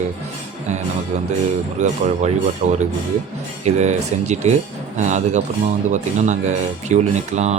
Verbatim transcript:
நமக்கு வந்து முருகர் வழிபடுற ஒரு இது இதை செஞ்சுட்டு அதுக்கப்புறமா வந்து பார்த்திங்கன்னா நாங்கள் க்யூவில் நிற்கலாம்